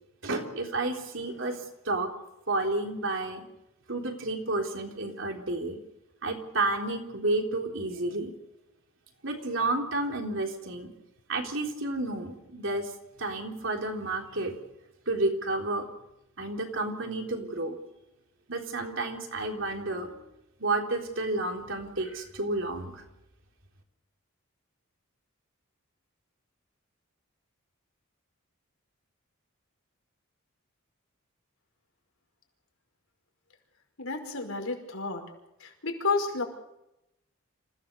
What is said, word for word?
If I see a stock falling by two to three percent in a day, I panic way too easily. With long term investing, at least you know there's time for the market to recover and the company to grow. But sometimes I wonder, what if the long term takes too long? That's a valid thought because